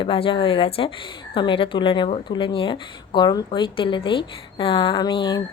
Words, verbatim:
ভাজা হয়ে গেছে। তো আমি এটা তুলে নেব। তুলে নিয়ে গরম ওই তেলেতেই আমি